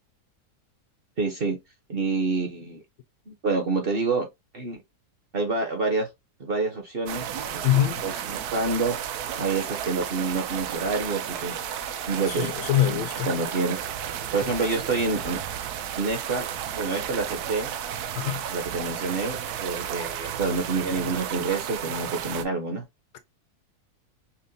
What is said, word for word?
Sí, sí. Y bueno, como te digo, hay hay va- varias, varias opciones en las que Ujú. estás buscando. Hay estas que no tienen, no tienes horarios y que Eso, simplemente eso me entras gusta. cuando quieras. Por ejemplo, yo estoy en, en, en esta, bueno, esta la acepté, Ajá. la que te mencioné, porque, claro, no tenía ningún otro ingreso y tenía que tener algo, ¿no?